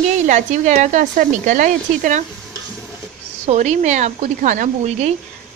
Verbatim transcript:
ये इलायची वगैरह का असर निकल आए अच्छी तरह। सॉरी मैं आपको दिखाना भूल गई,